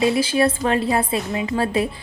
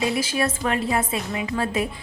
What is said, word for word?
delicious world ह्या सेगमेंटमध्ये